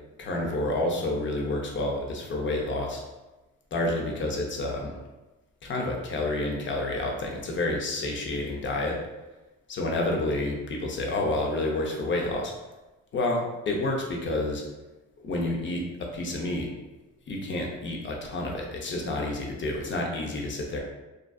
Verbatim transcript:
carnivore also really works well is for weight loss, largely because it's um, kind of a calorie in, calorie out thing. It's a very satiating diet. So inevitably people say, oh, well, it really works for weight loss. Well, it works because when you eat a piece of meat, you can't eat a ton of it. It's just not easy to do. It's not easy to sit there